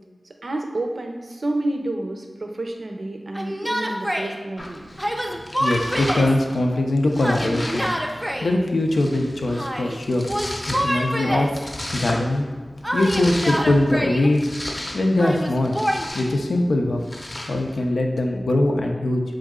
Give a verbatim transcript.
So as opened so many doors professionally and I'm even in not the first afraid. movie. I was born Yes, for it turns this. conflicts into I'm collaboration. not Then afraid. future with choice for I sure. was It born might for be this. of gardening. You I choose am to not pull the afraid. weeds when they are I was small, born. which is simple work, or you can let them grow and huge.